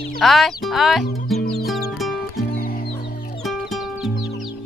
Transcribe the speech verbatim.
ơi ơi